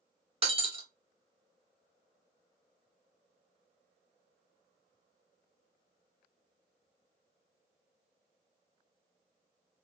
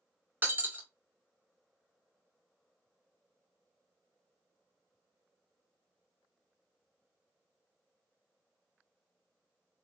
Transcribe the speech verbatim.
(no speech)